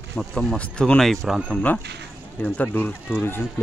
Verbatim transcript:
మొత్తం మస్తుగా ఉన్నాయి ఈ ప్రాంతంలో. ఇదంతా టూరిజం